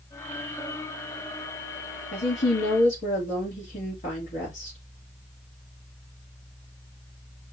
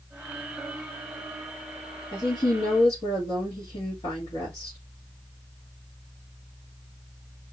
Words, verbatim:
I think he knows where alone he can find rest.